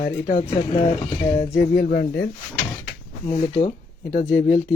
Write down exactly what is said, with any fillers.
আর এটা হচ্ছে আপনার জেবিএল ব্র্যান্ডের, মূলত এটা জেবিএল